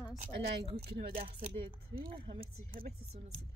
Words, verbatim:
الان يقول كنا بدي أحسدت همكتي همكتي سونسي